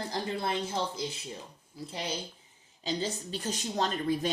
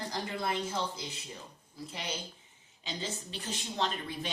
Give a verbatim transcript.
an underlying health issue, okay? And this because she wanted revenge.